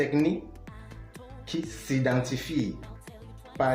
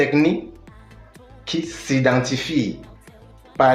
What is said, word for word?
technique qui s'identifie par